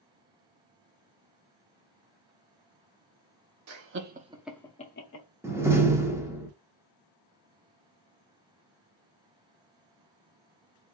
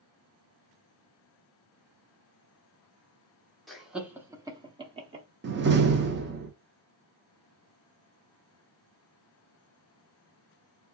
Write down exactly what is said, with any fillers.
(no speech)